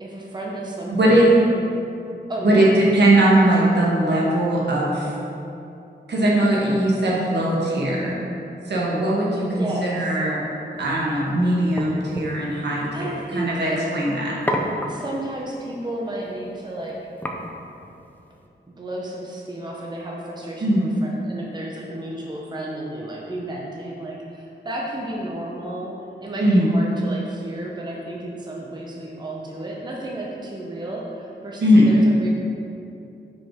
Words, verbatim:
If a friend does Would it something Oh, go would it ahead. depend on, like, the level of 'cause I know you said low tier. So what would you Yes. consider, I don't know, medium tier and high I tier? Kind of think explain that. sometimes people might need to, like blow some steam off when they have a frustration with a Mhm. friend, and if there's, like, a mutual friend and they might be venting, like, that can be normal. It might be Mhm. hard to, like, hear, but I think in some ways we all do it. Nothing, like, too real versus if there's Mhm. a re